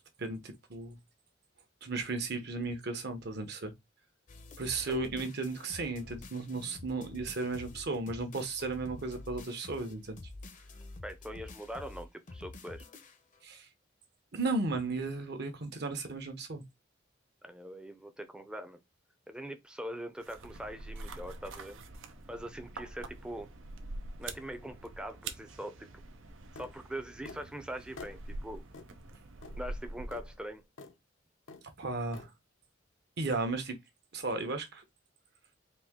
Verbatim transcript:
Depende, tipo, dos meus princípios, da minha educação, estás a perceber? Por isso eu, eu entendo que sim, entendo que não, não, não ia ser a mesma pessoa, mas não posso ser a mesma coisa para as outras pessoas, entendes? Bem, então ias mudar ou não, tipo pessoa que tu és? Não, mano, ia, ia continuar a ser a mesma pessoa. Mano, eu aí vou ter que mudar, mano. Eu tenho tipo pessoas a tentar começar a agir melhor, estás a ver? Mas eu sinto que isso é tipo, não é tipo meio que um pecado por si só, tipo, só porque Deus existe vais começar a agir bem, tipo, não acho tipo um bocado estranho. Pá, yeah, mas tipo, sei lá, eu acho que